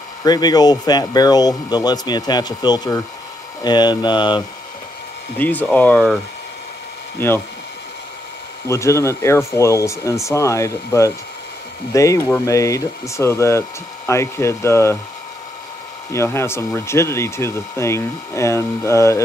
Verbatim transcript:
Great big old fat barrel that lets me attach a filter. And uh, these are, you know, legitimate airfoils inside, but they were made so that I could, uh, you know, have some rigidity to the thing, and uh,